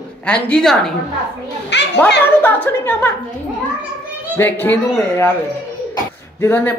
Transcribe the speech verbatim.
एंजी जानी बाबा नु दस नहीं आ मैं देखी तू मेरे यार जिदा ने